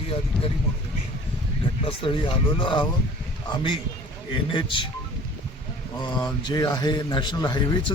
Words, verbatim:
अधिकारी म्हणून घटनास्थळी आलेलो आहोत. आम्ही एन एच जे आहे नॅशनल हायवेचं